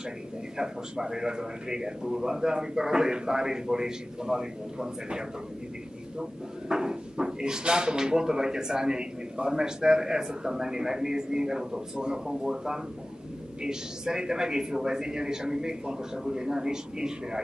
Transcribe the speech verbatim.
segíteni. Hát most már relatíven régen túl van, de amikor hazajött Párizsból és itt van alig volt koncertje, akkor mindig hívtuk. És látom, hogy bontogatja szárnyait, mint karmester, el szoktam menni megnézni, legutóbb Szolnokon voltam, és szerintem egész jó vezényel, és ami még fontosabb, hogy nagyon inspirálja.